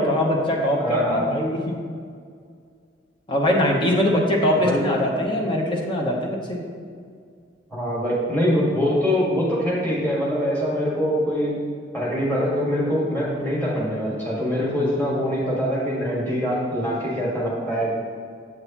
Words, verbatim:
कहाँ बच्चा टॉप कर रहा है भाई। अब भाई नाइन्टीज में तो बच्चे टॉप लिस्ट में आ जाते हैं, मेरिट लिस्ट में आ जाते हैं बच्चे। हाँ भाई नहीं वो तो वो तो खैर ठीक है, मतलब ऐसा मेरे को कोई फर्क नहीं पड़ा क्योंकि मेरे को मैं नहीं था पढ़ने में अच्छा, तो मेरे को इतना वो नहीं पता था कि नाइन्टी ला के कैसा लगता है।